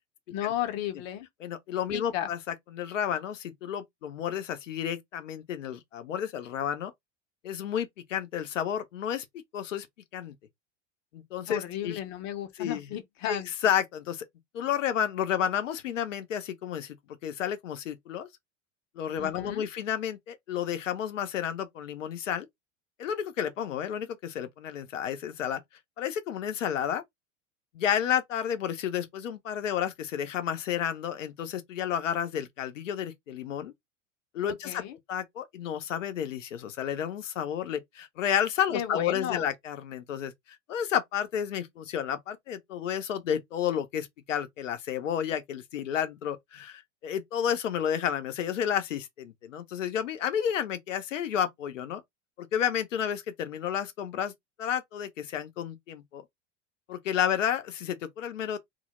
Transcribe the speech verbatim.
No, Fíjate, horrible, bueno, y lo mismo pica. pasa con el rábano, si tú lo lo muerdes así directamente en el ah, muerdes el rábano, es muy picante el sabor, no es picoso, es picante. Entonces, sí Horrible, no me gusta la sí, picante. exacto. Entonces, tú lo reban lo rebanamos finamente, así como decir, porque sale como círculos, lo rebanamos muy Ujú. finamente, lo dejamos macerando con limón y sal. Es lo único que le pongo, ¿eh? Lo único que se le pone a la ensa a esa ensalada. Parece como una ensalada. Ya en la tarde, por decir, después de un par de horas que se deja macerando, entonces tú ya lo agarras del caldillo de de limón, lo echas a tu Okey. taco y no, sabe delicioso, o sea, le da un sabor, le realza los Qué sabores de bueno. la carne. Entonces, toda esa parte es mi función, aparte de todo eso, de todo lo que es picar, que la cebolla, que el cilantro, eh, todo eso me lo dejan a mí, o sea, yo soy la asistente, ¿no? Entonces, yo a mí a mí díganme qué hacer, yo apoyo, ¿no? Porque obviamente una vez que termino las compras, trato de que sean con tiempo, porque la verdad, si se te ocurre el mero